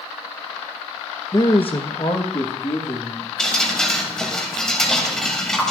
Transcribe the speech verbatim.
There is an art of giving.